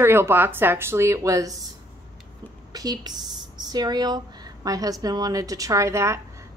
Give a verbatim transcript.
cereal box, actually. It was Peeps cereal. My husband wanted to try that.